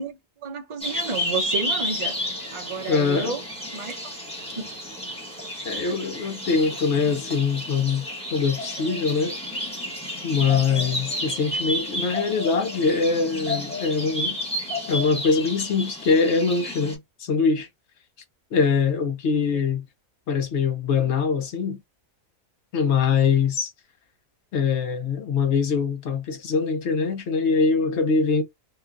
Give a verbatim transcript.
muito boa na cozinha, não. Você manja. Agora ah, eu, mais é, eu, eu tento, né, assim, quando, quando é possível, né? Mas recentemente, na realidade, é, é, um, é uma coisa bem simples, que é, é lanche, né? Sanduíche. É, o que parece meio banal, assim, mas é, uma vez eu estava pesquisando na internet, né? E aí eu acabei vendo